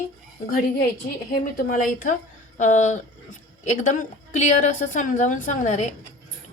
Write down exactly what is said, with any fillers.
घडी घ्यायची हे मी तुम्हाला इथं एकदम क्लिअर असं समजावून सांगणार आहे.